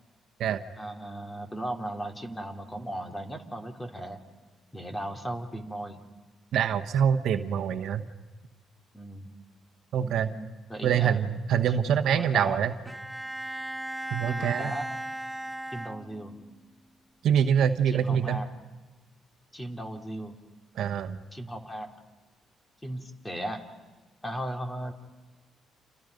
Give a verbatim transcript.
Ok. À, à, tôi đố ông là loài chim nào mà có mỏ dài nhất so với cơ thể để đào sâu tìm mồi. Đào sâu tìm mồi hả? Ừ. Ok, Gợi tôi ý đang nhá. hình hình dung một số đáp án trong đầu rồi đấy. Chim bói Chim cá, cá, chim đầu rìu, chim gì chim gì chim gì chim có chim gì hồng có hạc, chim đầu rìu, à, chim hồng hạc, chim sẻ. À thôi, thôi, thôi.